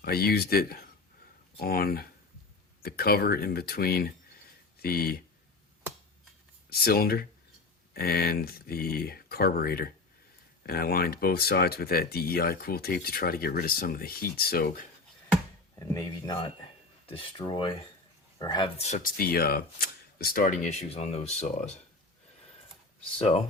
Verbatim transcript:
I used it on the cover in between the cylinder and the carburetor, and I lined both sides with that D E I cool tape to try to get rid of some of the heat soak and maybe not destroy or have such the uh, the starting issues on those saws. So